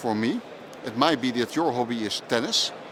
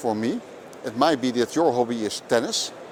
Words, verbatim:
For me, it might be that your hobby is tennis,